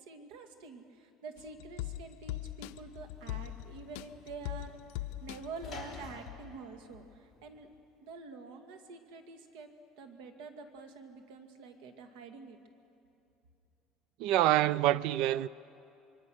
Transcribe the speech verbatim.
It's interesting that secrets can teach people to act even if they are never learned acting also. And the longer secret is kept, the better the person becomes like at hiding it. Yeah, and but even